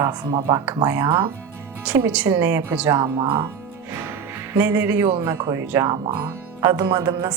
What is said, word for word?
Etrafıma bakmaya, kim için ne yapacağıma, neleri yoluna koyacağıma, adım adım nasıl